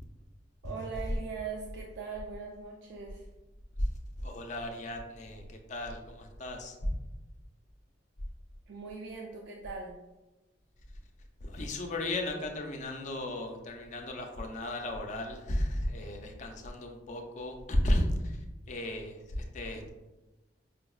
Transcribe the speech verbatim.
Hola Elías, ¿qué tal? Buenas noches. Hola Ariadne, ¿qué tal? ¿Cómo estás? Muy bien, ¿tú qué tal? Y súper bien, acá terminando, terminando la jornada laboral, eh, descansando un poco. Eh, este,